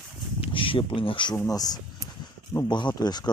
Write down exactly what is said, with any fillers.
щепленнях, що в нас, ну багато, я ж кажу,